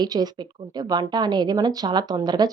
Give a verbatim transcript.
చేసి పెట్టుకుంటే వంట అనేది మనం చాలా తొందరగా